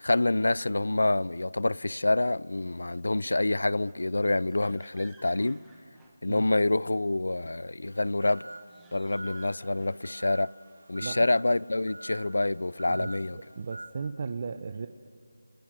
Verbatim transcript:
خلى الناس اللي هم يعتبر في الشارع ما عندهمش اي حاجة ممكن يقدروا يعملوها من خلال التعليم، ان مم. هم يروحوا آه، يغنوا راب، يغنوا راب للناس، يغنوا راب في الشارع، ومن لا، الشارع بقى يبدأوا يتشهروا بقى، يبقوا في ب- العالمية وكده. بس انت ال- الراب